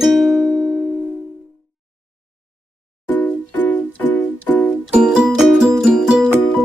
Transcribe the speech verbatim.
(no speech)